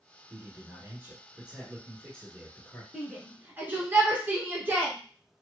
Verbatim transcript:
Phoebe did not answer, but sat looking fixedly at the carpet. Leave it, and you'll never see me again!